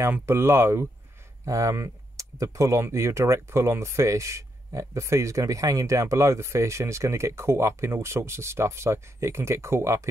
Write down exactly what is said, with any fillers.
down below um, the pull on your direct pull on the fish. The feed is going to be hanging down below the fish, and it's going to get caught up in all sorts of stuff, so it can get caught up in